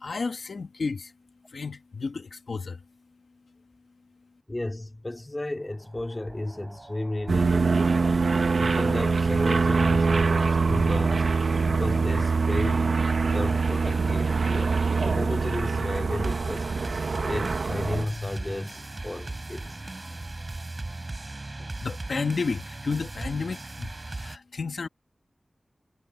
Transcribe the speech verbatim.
I have seen kids faint due to exposure. Yes, pesticide exposure is extremely dangerous. Millions of civilians lose lives because they sprayed without protecting. Agriculture is riven with pests, yet fighting soldiers for it. The pandemic, during the pandemic, things are